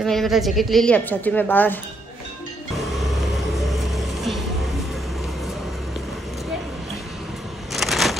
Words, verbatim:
मैंने मेरा जैकेट ले लिया, अब जाती हूँ मैं बाहर।